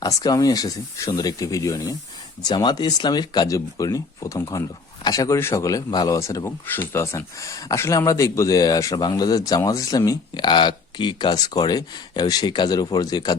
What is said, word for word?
আজকে আমি এসেছি সুন্দর একটি ভিডিও নিয়ে জামাতে ইসলামীর কার্যবিবরণী প্রথম খণ্ড। আশা করি সকলে ভালো আছেন এবং সুস্থ আছেন। আসলে আমরা দেখবো যে আসলে বাংলাদেশ জামাত ইসলামী কি কাজ করে, সেই কাজের উপর যে